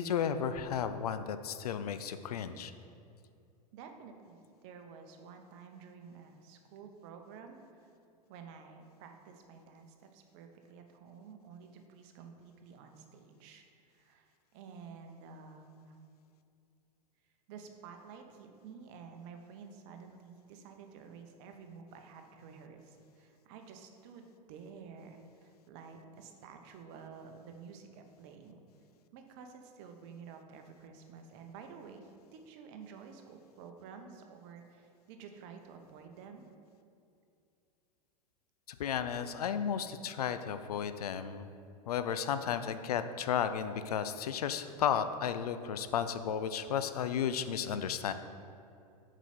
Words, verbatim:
Did you ever have one that still makes you cringe? Definitely. There was one time during a school program when I practiced my dance steps perfectly at home, only to freeze completely on stage. And um, the spotlight hit me, and my brain suddenly decided to erase every move I had rehearsed. I just stood there like a statue while the music kept playing. My cousins still bring it up every Christmas. And by the way, did you enjoy school programs or did you try to avoid them? To be honest, I mostly try to avoid them. However, sometimes I get dragged in because teachers thought I looked responsible, which was a huge misunderstanding.